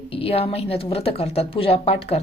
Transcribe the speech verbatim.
या महिन्यात व्रत करतात, पूजा पाठ करतात.